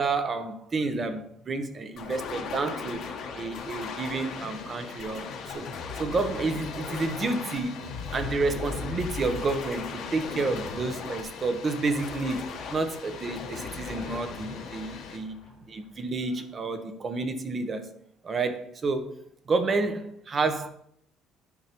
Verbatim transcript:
um, things that brings an investor down to a, a given um, country or so. So government, it is, it is a duty and the responsibility of government to take care of those uh, stuff, those basic needs, not uh, the, the citizen or the, the, the, the village or the community leaders. All right. So government has